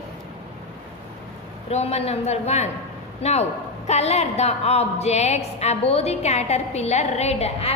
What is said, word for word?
Roman number one. Now color the objects above the caterpillar red.